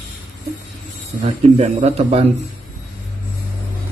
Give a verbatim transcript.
สลากกินแบ่งรัฐบาล